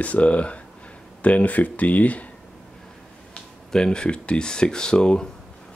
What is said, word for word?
It's a ten fifty, ten fifty-six, so